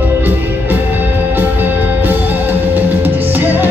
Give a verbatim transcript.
(no speech)